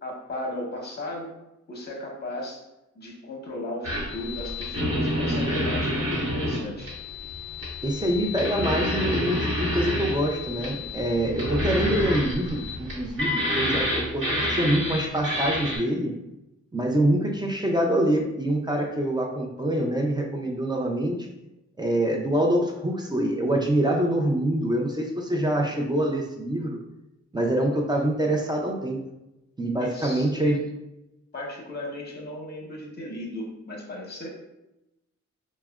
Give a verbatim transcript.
apaga o passado, você é capaz de controlar o futuro das pessoas. Essa é interessante. Esse aí pega mais no tipo de coisa que eu gosto, né? É, eu tô querendo ler um livro, inclusive, eu já curti muito com as passagens dele, mas eu nunca tinha chegado a ler. E um cara que eu acompanho, né, me recomendou novamente, é, do Aldous Huxley, O Admirável Novo Mundo. Eu não sei se você já chegou a ler esse livro, mas era um que eu estava interessado há um tempo. E basicamente é Particularmente eu não lembro de ter lido, mas parece ser.